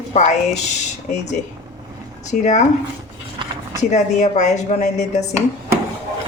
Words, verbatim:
পায়েস, এই যে চিরা চিরা দিয়া পায়েস বানাই লইতেছি।